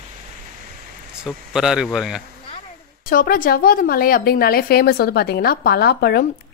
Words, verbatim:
சூப்பராக இருக்குது பாருங்கள். ஸோ அப்புறம் ஜவ்வாது மலை அப்படின்னாலே ஃபேமஸ் வந்து பார்த்தீங்கன்னா பலாப்பழம்,